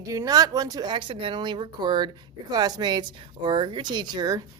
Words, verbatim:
Do not want to accidentally record your classmates or your teacher